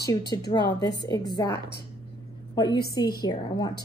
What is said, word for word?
you to draw this exact, what you see here. I want to